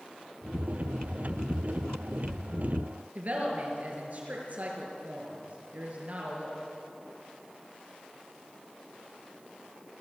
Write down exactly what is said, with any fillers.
Development as in strict cyclic form. There is not a